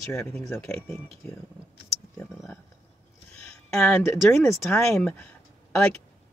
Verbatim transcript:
sure everything's okay. Thank you. Feel the love. And during this time, like,